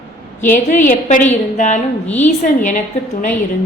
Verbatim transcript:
எது எப்படி இருந்தாலும் ஈசன் எனக்கு துணை இருந்தான்.